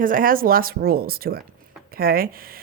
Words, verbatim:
because it has less rules to it. Okay.